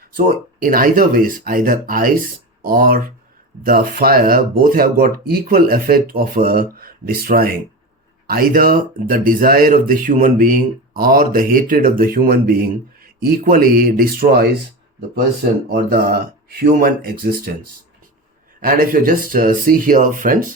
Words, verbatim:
So in either ways, either ice or the fire, both have got equal effect of uh, destroying. Either the desire of the human being or the hatred of the human being equally destroys the person or the human existence. And if you just uh, see here, friends,